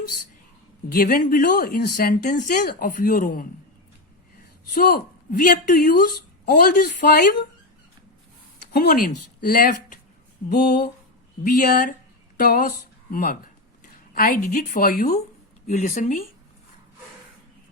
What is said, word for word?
given below in sentences of your own. So we have to use all these five homonyms: left, bow, beer, toss, mug. I did it for you. You listen me.